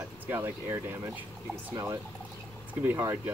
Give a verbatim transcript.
It's got like air damage. You can smell it. It's gonna be hard, guys.